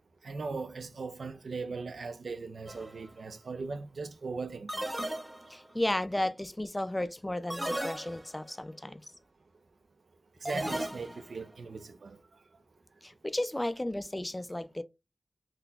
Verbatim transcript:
I know it's often labeled as laziness or weakness or even just overthinking. Yeah, the dismissal hurts more than the depression itself sometimes. Exams make you feel invisible. Which is why conversations like this